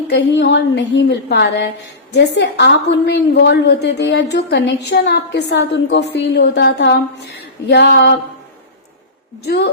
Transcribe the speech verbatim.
कहीं और नहीं मिल पा रहा है, जैसे आप उनमें इन्वॉल्व होते थे या जो कनेक्शन आपके साथ उनको फील होता था या जो